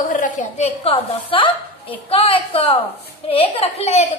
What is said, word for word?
फिर रखिया तो एक दस एक एक फिर एक रख ले एक